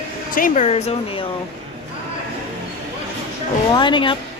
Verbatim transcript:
Chambers O'Neill lining up